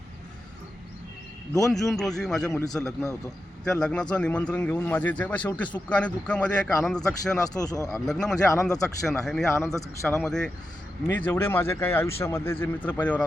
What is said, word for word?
दोन जून रोजी माझ्या मुलीचं लग्न होतं. त्या लग्नाचं निमंत्रण घेऊन माझे जेव्हा शेवटी सुख आणि दुःखामध्ये एक आनंदाचा क्षण असतो. लग्न म्हणजे आनंदाचा क्षण आहे आणि या आनंदाच्या क्षणामध्ये मी जेवढे माझे काही आयुष्यामधले जे मित्रपरिवार